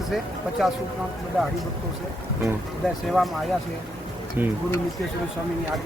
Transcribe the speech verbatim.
છે પચાસ ઉપરાંત બધા હરિભક્તો છે બધા સેવામાં આવ્યા છે ગુરુ નિત્યેશ્વર સ્વામીની